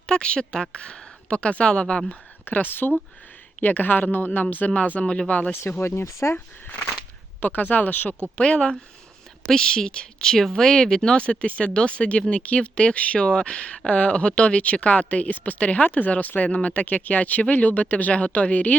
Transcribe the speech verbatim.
Так що так, показала вам красу, як гарно нам зима замалювала сьогодні все. Показала, що купила. Пишіть, чи ви відноситеся до садівників тих, що е, готові чекати і спостерігати за рослинами, так як я, чи ви любите вже готові рішення.